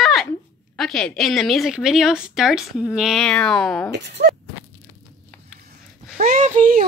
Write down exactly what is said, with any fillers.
God! Okay, and the music video starts now. It's Flippy.